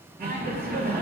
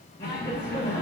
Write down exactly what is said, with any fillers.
(no speech)